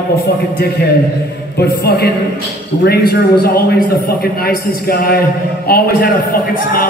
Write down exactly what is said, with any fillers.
a fucking dickhead, but fucking Razor was always the fucking nicest guy, always had a fucking smile.